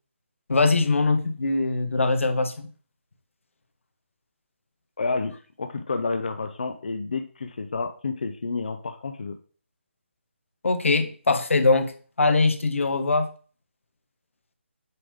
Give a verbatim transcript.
Vas-y, je m'en occupe des- de la réservation. Ouais, allez, occupe-toi de la réservation et dès que tu fais ça, tu me fais signe et on part quand tu veux. Ok, parfait donc. Allez, je te dis au revoir.